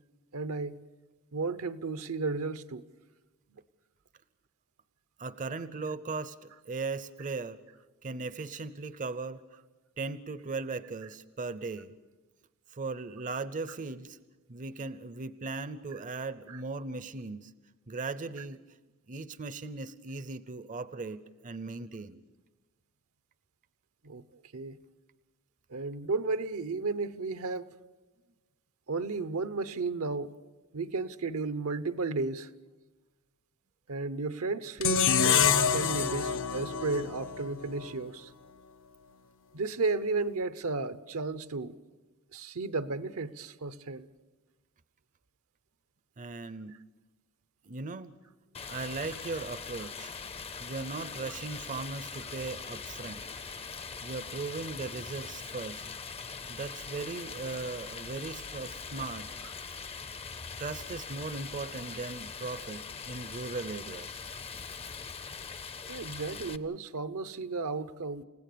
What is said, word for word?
and I want him to see the results too. A current low cost A I sprayer can efficiently cover ten to twelve acres per day. For larger fields, we can we plan to add more machines. Gradually, each machine is easy to operate and maintain. Okay. And don't worry, even if we have only one machine now, we can schedule multiple days, and your friend's field can be dis- uh, spread after we finish yours. This way, everyone gets a chance to see the benefits firsthand. And you know, I like your approach. You're not rushing farmers to pay upfront. You're proving the results first. That's very, uh, very st- smart. Trust is more important than profit in rural areas. Exactly. Once farmers see the outcome,